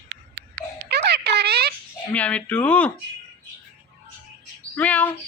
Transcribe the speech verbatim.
Mia Mittu Miao.